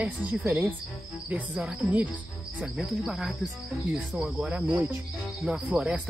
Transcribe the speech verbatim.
espécies diferentes desses aracnídeos, se alimentam de baratas e estão agora à noite na floresta